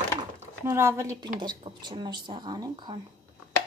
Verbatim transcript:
Նոր ավելի պինդ էր կպչում մեր սեղանին, քան